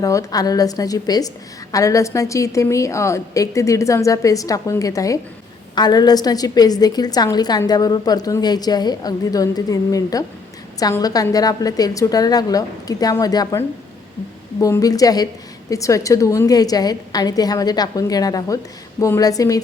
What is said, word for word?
आहोत आलं लसणाची पेस्ट। आलं लसणाची इथे मी एक ते दीड चमचा पेस्ट टाकून घेत आहे। आलं लसणाची पेस्ट देखील चांगली कांद्याबरोबर परतून घ्यायची आहे। अगदी दोन ते तीन मिनटं चांगलं कांद्याला आपलं तेल सुटायला लागलं की त्यामध्ये आपण बोंबील जे आहेत ते स्वच्छ धुवून घ्यायचे आहेत आणि ते ह्यामध्ये टाकून घेणार आहोत। बोंबलाचे मी